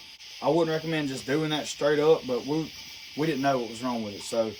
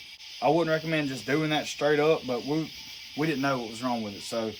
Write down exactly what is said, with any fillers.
I wouldn't recommend just doing that straight up, but we we didn't know what was wrong with it. So